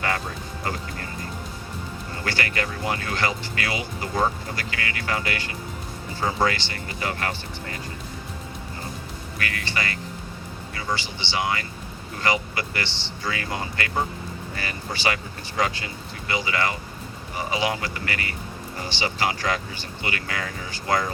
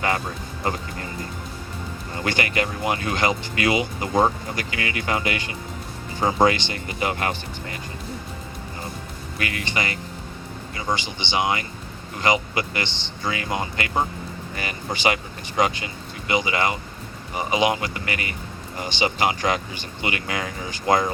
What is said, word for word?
fabric of a community. Uh, we thank everyone who helped fuel the work of the Community Foundation and for embracing the Dove House expansion. Uh, we thank Universal Design, who helped put this dream on paper, and for Cypher Construction, who build it out, uh, along with the many uh, subcontractors, including Mariners, Wire